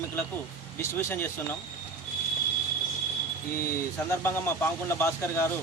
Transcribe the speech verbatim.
కార్మికులకు డిస్ట్రిబ్యూషన్ చేస్తున్నాం. ఈ సందర్భంగా మా పాంగుండ్ల భాస్కర్ గారు